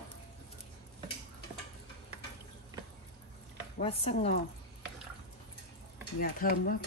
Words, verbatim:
Quá sắc ngon, gà thơm quá.